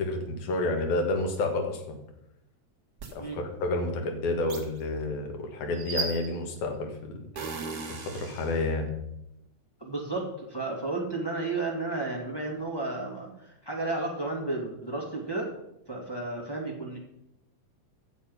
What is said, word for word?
فكرة الانتشار يعني ده ده المستقبل أصلا. أفكار مم. الطاقة المتجددة وال- والحاجات دي يعني هي دي المستقبل في ال- في الفترة الحالية يعني. بالظبط. ف- فقلت ان انا ايه بقى، ان انا يعني بما ان هو حاجه ليها علاقه كمان ب- بدراستي وكده، ف- ف- فاهم يكون